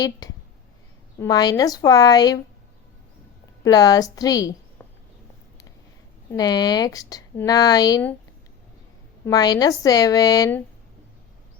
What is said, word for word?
eight minus five plus three. Next nine minus seven